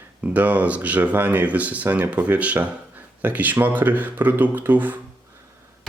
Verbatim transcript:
do zgrzewania i wysysania powietrza z jakichś mokrych produktów.